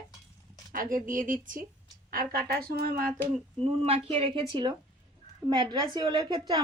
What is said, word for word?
আগে দিয়ে দিচ্ছি। আর কাটার সময় মা তো নুন মাখিয়ে রেখেছিল। ম্যাড্রাসি ওলের ক্ষেত্রে